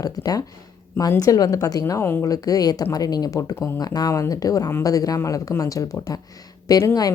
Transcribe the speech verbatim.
வறுத்துட்டேன். மஞ்சள் வந்து பார்த்திங்கன்னா உங்களுக்கு ஏற்ற மாதிரி நீங்கள் போட்டுக்கோங்க. நான் வந்துட்டு ஒரு ஐம்பது கிராம் அளவுக்கு மஞ்சள் போட்டேன். பெருங்காயம்